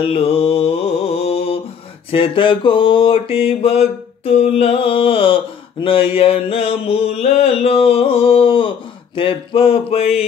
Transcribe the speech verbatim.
శతకోటి భక్తుల నయనములలో తెప్పపై